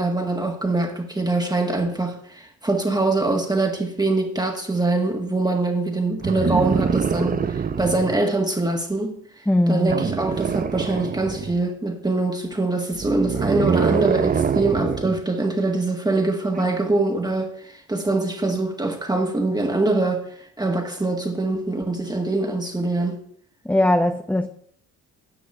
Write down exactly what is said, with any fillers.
hat man dann auch gemerkt, okay, da scheint einfach von zu Hause aus relativ wenig da zu sein, wo man irgendwie den, den Raum hat, das dann bei seinen Eltern zu lassen. Hm. Da denke ich auch, das hat wahrscheinlich ganz viel mit Bindung zu tun, dass es so in das eine oder andere Extrem abdriftet. Entweder diese völlige Verweigerung oder dass man sich versucht, auf Krampf irgendwie an andere Erwachsene zu binden und sich an denen anzunähern. Ja, das, das